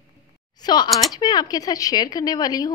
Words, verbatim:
सो so, आज मैं आपके साथ शेयर करने वाली हूँ